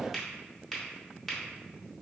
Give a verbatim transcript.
(no speech)